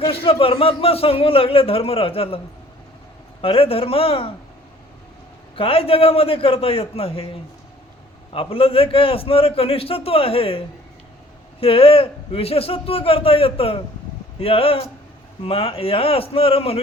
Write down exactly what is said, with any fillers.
कृष्ण परमात्मा सांगू लागले धर्मराजाला, अरे धर्मा, काय जगामध्ये करता येत नाही. आपलं जे काय असणारं कनिष्ठत्व आहे हे विशेषत्व करता येतं. या मा या असणारं मनुष्य